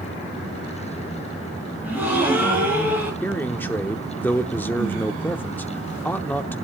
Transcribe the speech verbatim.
Hearing trade, though it deserves no preference, ought not to